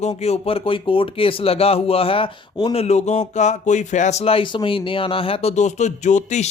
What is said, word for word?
लोगों के ऊपर कोई कोर्ट केस लगा हुआ है, उन लोगों का कोई फैसला इस महीने आना है। तो दोस्तों ज्योतिष